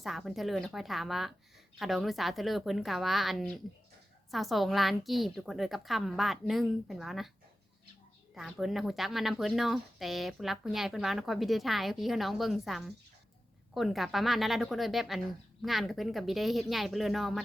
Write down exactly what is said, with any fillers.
สาวเพิ่นเทเลอร์นะค่อยถามว่าค่าดอกลูกสาวเทเลอร์เพิ่นกะว่าอันสาวสองล้านกีบทุกคนเอ่ยกับคำบาทหนึ่งเป็นว่านะถามเพิ่นนะหูจักมานำเพิ่นเนาะแต่ผู้รักผู้ใหญ่เพิ่นว่านะค่อยบิได้ถ่ายพี่เขาน้องเบิ่งซ้ำคนกับประมาณนั้นแหละทุกคนเอ่ยแบบอันงานกับเพิ่นกับบิได้เฮ็ดใหญ่ไปเลยเนาะ